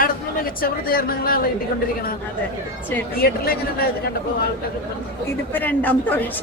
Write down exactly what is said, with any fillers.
മികച്ച പ്രതികരണങ്ങളാണ് കിട്ടിക്കൊണ്ടിരിക്കണം. തിയേറ്ററിൽ എങ്ങനെ കണ്ടപ്പോ ആൾക്കാർ ഇതിപ്പോ രണ്ടാമത്തെ